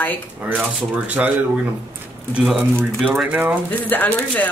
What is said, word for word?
Like. Alright, y'all, so we're excited. We're gonna do the unreveal right now. This is the unreveal.